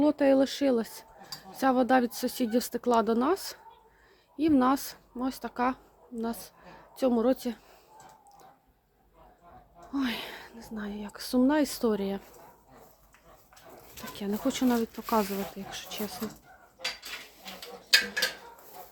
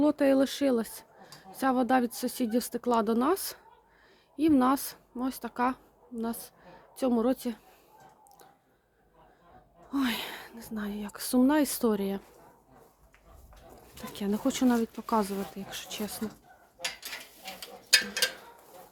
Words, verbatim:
Та й лишилась. Ця вода від сусідів стекла до нас. І в нас ось така, у нас в цьому році, ой, не знаю як, сумна історія. Таке, не хочу навіть показувати, якщо чесно.